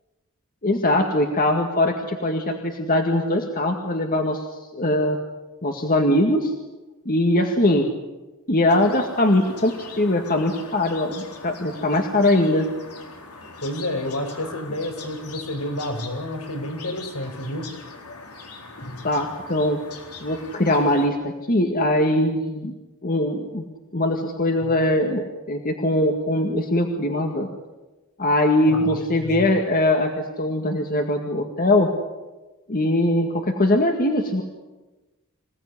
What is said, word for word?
Exato, e carro, fora que tipo, a gente ia precisar de uns dois carros para levar nossos, ah, nossos amigos. E assim, ia gastar muito combustível, ia ficar muito caro, ia ficar ia ficar mais caro ainda. Pois é, eu acho que essa ideia assim, que você deu da van, eu achei bem interessante, viu? Tá, então vou criar uma lista aqui, aí um- uma dessas coisas é, tem a ver com, com esse meu primo, a van. Aí Ah, você vê beleza. é, a questão da reserva do hotel e qualquer coisa me avisa. Se